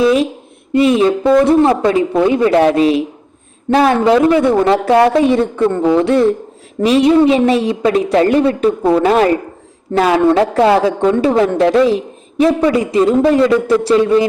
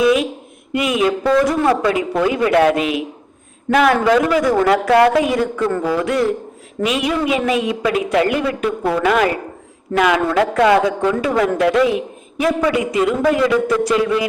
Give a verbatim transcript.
நீ எப்போதும் அப்படி போய்விடாதே. நான் வருவது உனக்காக இருக்கும் போது நீயும் என்னை இப்படி தள்ளிவிட்டு போனால் நான் உனக்காக கொண்டு வந்ததை எப்படி திரும்ப எடுத்துச் செல்வேன்?